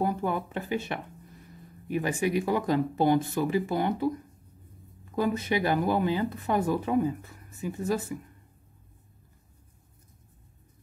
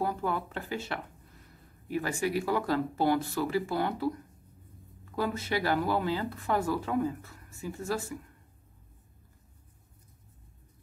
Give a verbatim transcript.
ponto alto para fechar. E vai seguir colocando ponto sobre ponto. Quando chegar no aumento, faz outro aumento. Simples assim.